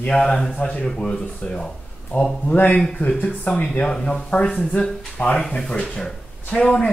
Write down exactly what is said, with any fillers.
이하라는 사실을 보여줬어요. A blank 특성인데요. In a person's body temperature. 체온에